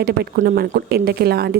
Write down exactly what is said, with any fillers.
బయట పెట్టుకున్నాం అనుకో ఎండకి ఎలాంటి